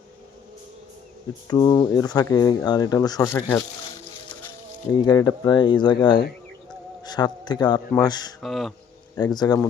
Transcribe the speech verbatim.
একটু এর ফাঁকে, আর এটা হলো শশা ক্ষেত। এই গাড়িটা প্রায় এই জায়গায় সাত থেকে আট মাস এক জায়গার